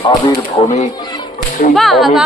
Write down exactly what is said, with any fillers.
Abir Bhowmik